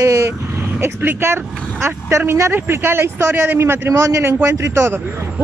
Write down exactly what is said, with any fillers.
eh, explicar, a terminar de explicar la historia de mi matrimonio, el encuentro y todo.